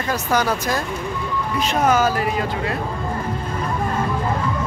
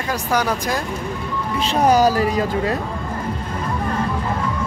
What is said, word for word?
দেখার স্থান আছে বিশাল এরিয়া জুড়ে।